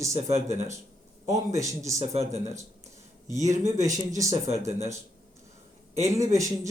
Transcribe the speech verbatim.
sefer dener. on beşinci sefer dener. yirmi beşinci sefer dener. elli beşinci